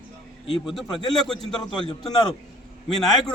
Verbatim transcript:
ఈ పొద్దు ప్రజల్లోకి వచ్చిన తర్వాత వాళ్ళు చెప్తున్నారు, మీ నాయకుడు